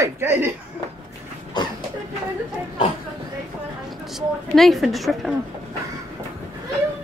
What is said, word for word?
Hey, Nathan, just rip it out.